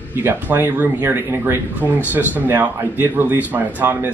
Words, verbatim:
You got plenty of room here to integrate your cooling system. Now, I did release my autonomous